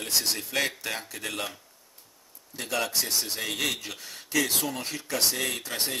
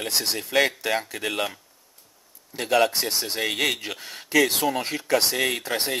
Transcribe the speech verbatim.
dell'esse sei Flat e anche del, del Galaxy esse sei Edge, che sono circa sei, tra i sei